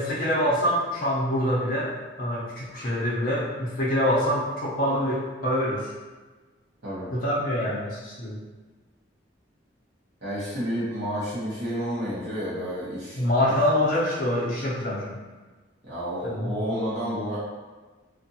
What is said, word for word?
müstakil ev alsam şu an burada bile e, küçük bir şehirde bile müstakil ev alsam çok pahalı bir para veriyorsun. Tabii. Kurtarmıyor yani eskisi gibi. Yani işte bir maaşın bir şeyin olmayınca ya da iş. Maaş falan olacak işte o iş yapacağım. Ya o, o olmadan bu